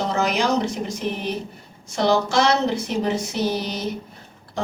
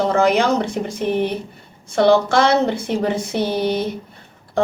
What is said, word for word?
royong, bersih-bersih selokan, bersih-bersih